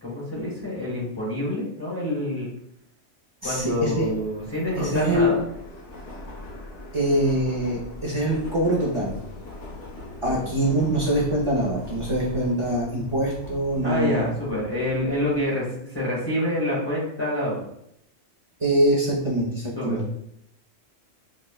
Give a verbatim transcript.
¿cómo se le dice? El imponible, ¿no? El Sí, ese, cuando sin ese es descontar nada. el, eh, ese es el cobro total. Aquí no, no se descuenta nada, aquí no se descuenta impuesto Ah, ya, ni... súper. El- Es lo que re- se recibe en la cuenta al lado. eh, exactamente, Súper. exactamente.